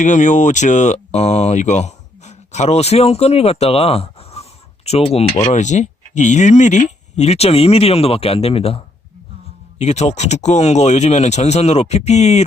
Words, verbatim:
지금 요, 저, 어, 이거, 가로 수영끈을 갖다가 조금, 뭐라 해야지? 이게 일 밀리미터? 일 점 이 밀리미터 정도밖에 안 됩니다. 이게 더 두꺼운 거, 요즘에는 전선으로 피피